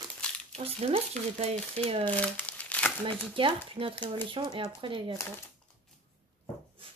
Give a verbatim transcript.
Oh, c'est dommage qu'ils aient pas fait euh, Magikarp, une autre évolution et après Léviathan.